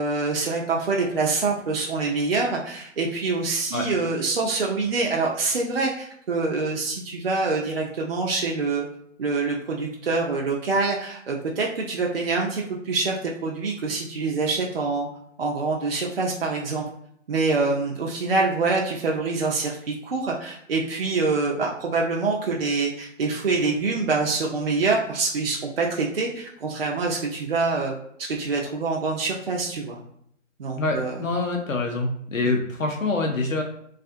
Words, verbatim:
Heu, c'est vrai que parfois les plats simples sont les meilleurs et puis aussi, Ouais. heu, sans surminer. Alors c'est vrai que, heu, si tu vas, heu, directement chez le le le producteur, heu, local, heu, peut-être que tu vas payer un petit peu plus cher tes produits que si tu les achètes en en grande surface, par exemple. Mais, hem, au final, voilà, tu favorises un circuit court et puis, heu, bah, probablement que les les fruits et légumes, bah, seront meilleurs parce qu'ils seront pas traités, contrairement à ce que tu vas, heu, ce que tu vas trouver en grande surface, tu vois? Donc, Ouais, heu non, ouais, tu as raison et franchement, ouais, déjà